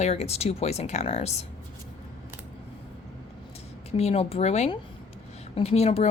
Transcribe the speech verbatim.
player gets two poison counters. Communal Brewing. When Communal Brewing